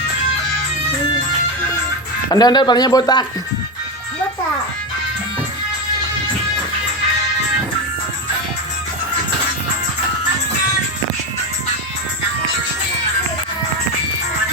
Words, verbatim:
Andal-andal palanya botak. Botak.